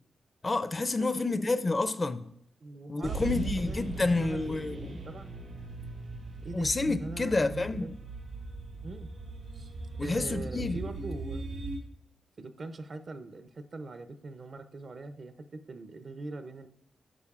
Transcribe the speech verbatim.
اه تحس ان هو فيلم تافه اصلا، وكوميدي وعبس جدا فاهم، و... عبثي وبتاع. ايه ده؟ لا وسمك لا لا كده لا لا فاهم، لا. مم. وتحسه آه في تقيل. برضه في دكان شحاتة، الحتة اللي عجبتني إن هما ركزوا عليها هي حتة ال- الغيرة بين